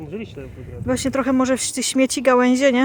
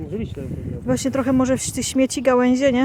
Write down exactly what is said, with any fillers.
Właśnie trochę może w tych śmieci, gałęzie, nie?